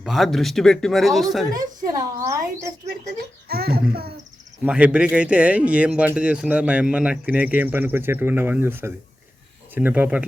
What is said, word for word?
బాగా దృష్టి పెట్టి మరీ చూస్తుంది. మా హెబ్రికి అయితే ఏం వంట చేస్తున్నారు మా అమ్మ, నాకు తినేకి ఏం పనికి వచ్చేట్టు ఉండవని చూస్తుంది. చిన్న పాప